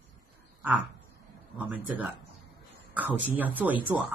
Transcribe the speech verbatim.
啊，我们这个口型要做一做啊。